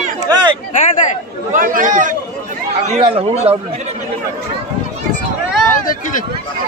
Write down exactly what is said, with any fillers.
देखी